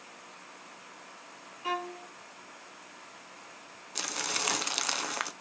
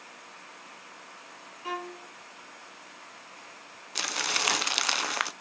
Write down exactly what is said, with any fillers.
(no speech)